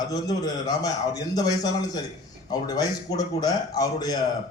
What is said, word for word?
அது வந்து ஒரு ராம அவர் எந்த வயசானாலும் சரி அவருடைய வயசு கூட கூட அவருடைய